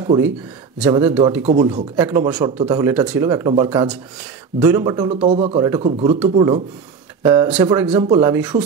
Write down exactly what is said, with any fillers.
করি যে আমাদের দোয়াটি কবুল হোক। এক নম্বর শর্ত তাহলে এটা ছিল, এক নম্বর কাজ। দুই নম্বরটা হলো তওবা করা। এটা খুব গুরুত্বপূর্ণ। সে ফর এক্সাম্পল আমি সুস্থ